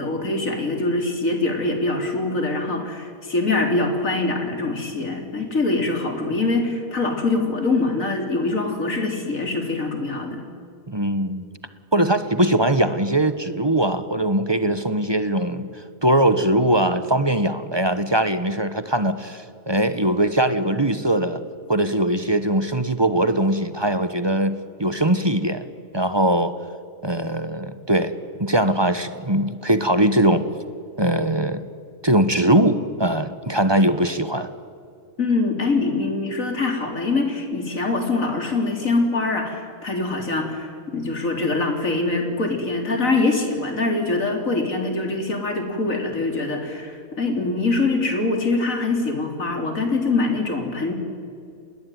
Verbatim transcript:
我可以选一个就是鞋底儿也比较舒服的，然后鞋面也比较宽一点的这种鞋。哎，这个也是好处，因为他老出去活动嘛，那有一双合适的鞋是非常重要的。嗯，或者他喜不喜欢养一些植物啊？或者我们可以给他送一些这种多肉植物啊，方便养的呀，在家里也没事儿，他看到，哎，有个家里有个绿色的，或者是有一些这种生机勃勃的东西，他也会觉得有生气一点。然后，呃，对，这样的话是，嗯，可以考虑这种，呃，这种植物，呃，你看他有不喜欢？嗯，哎，你你你说的太好了，因为以前我送老师送那鲜花啊，他就好像就说这个浪费，因为过几天他当然也喜欢，但是就觉得过几天他就这个鲜花就枯萎了，他就觉得，哎，你一说这植物，其实他很喜欢花，我干脆就买那种盆